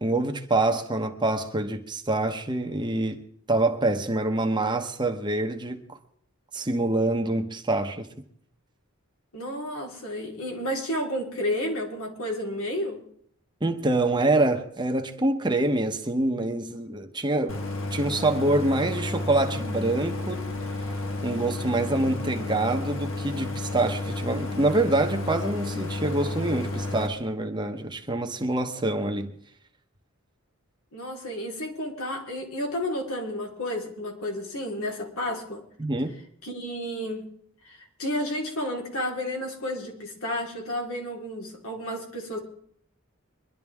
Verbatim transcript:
um ovo de Páscoa na Páscoa de pistache e tava péssimo. Era uma massa verde simulando um pistache, assim. Nossa, e- e- mas tinha algum creme, alguma coisa no meio? Então, era, era tipo um creme, assim, mas eh, tinha, tinha um sabor mais de chocolate branco, um gosto mais amanteigado do que de pistache, efetivamente. Na verdade, eu quase não sentia gosto nenhum de pistache, na verdade. Acho que era uma simulação ali. Nossa, e sem contar, e e eu tava notando uma coisa, uma coisa assim, nessa Páscoa, Uhum. que tinha gente falando que tava vendendo as coisas de pistache, eu tava vendo alguns, algumas pessoas